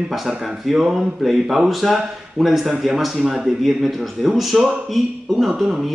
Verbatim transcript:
pasar canción, play y pausa, una distancia máxima de diez metros de uso y una autonomía